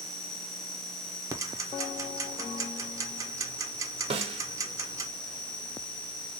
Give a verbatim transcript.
(no speech)